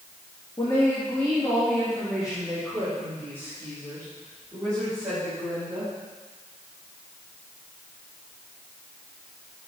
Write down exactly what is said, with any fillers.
When they had gleaned all the information they could from these skeezers, the wizard said to Glinda,